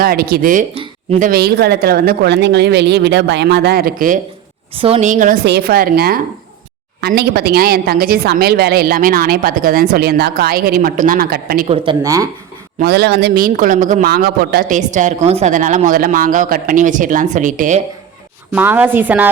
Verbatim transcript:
அடிக்குது. இந்த வெயில் காலத்தில் வந்து குழந்தைங்களையும் வெளியே விட பயமாக தான் இருக்குது. ஸோ நீங்களும் சேஃபாக இருங்க. அன்றைக்கி பார்த்திங்கன்னா என் தங்கச்சி சமையல் வேலை எல்லாமே நானே பார்த்துக்கறதுன்னு சொல்லியிருந்தா. காய்கறி மட்டும்தான் நான் கட் பண்ணி கொடுத்துருந்தேன். முதல்ல வந்து மீன் குழம்புக்கு மாங்காய் போட்டால் டேஸ்ட்டாக இருக்கும். ஸோ அதனால் முதல்ல மாங்காவை கட் பண்ணி வச்சிடலான்னு சொல்லிவிட்டு, மாங்காய் சீசனாக